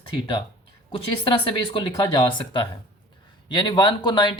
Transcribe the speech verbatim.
Theta. कुछ इस तरह से भी इसको लिखा जा सकता है, यानी वन को नाइन्टी